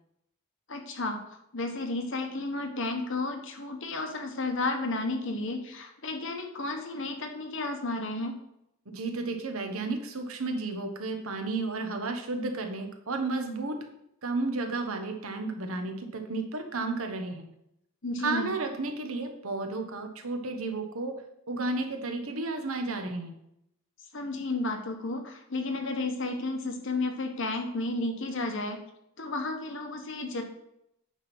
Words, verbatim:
अच्छा, वैसे रिसाइकलिंग और टैंक को छोटे और असरदार बनाने के लिए वैज्ञानिक कौन सी नई तकनीकें आजमा रहे हैं? जी तो देखिए, वैज्ञानिक सूक्ष्म जीवों के पानी और हवा शुद्ध करने और मजबूत कम जगह वाले टैंक बनाने की तकनीक पर काम कर रहे हैं। जी, खाना रखने के लिए पौधों का छोटे जीवों को उगाने के तरीके भी आजमाए जा रहे हैं। समझी इन बातों को। लेकिन अगर रिसाइकलिंग सिस्टम या फिर टैंक में लीकेज आ जाए, तो वहां के लोग उसे